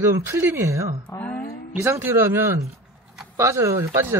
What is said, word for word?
지금 풀림이에요. 아. 이 상태로 하면 빠져요. 빠지잖아요.